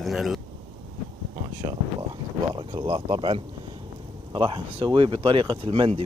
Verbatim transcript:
ما شاء الله تبارك الله. طبعا راح نسويه بطريقة المندي